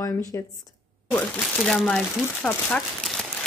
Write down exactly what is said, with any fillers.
Ich freue mich jetzt. Oh, es ist wieder mal gut verpackt.